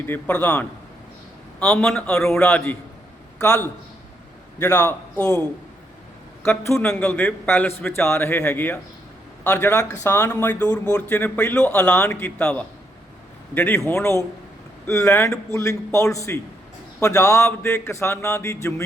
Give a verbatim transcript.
ਦੇ ਪ੍ਰਧਾਨ ਅਮਨ ਅਰੋੜਾ ਜੀ ਕੱਲ ਜਿਹੜਾ ਉਹ ਕੱਥੂ ਨੰਗਲ ਦੇ ਪੈਲਸ ਵਿੱਚ ਆ ਰਹੇ ਹੈਗੇ ਆ ਔਰ ਜਿਹੜਾ ਕਿਸਾਨ ਮਜ਼ਦੂਰ ਮੋਰਚੇ ਨੇ ਪਹਿਲੋਂ ਐਲਾਨ ਕੀਤਾ ਵਾ ਜਿਹੜੀ ਹੁਣ ਉਹ ਲੈਂਡ ਪੂਲਿੰਗ ਪਾਲਿਸੀ ਪੰਜਾਬ ਦੇ ਕਿਸਾਨਾਂ ਦੀ ਜ਼ਮੀਨ